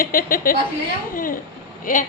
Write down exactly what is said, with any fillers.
Yeah.